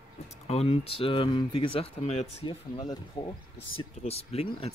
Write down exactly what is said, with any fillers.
Und ähm, wie gesagt, haben wir jetzt hier von Wallet Pro das Citrus Bling als